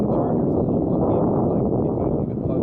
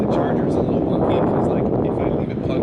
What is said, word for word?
The charger's a little wonky because like if I leave it plugged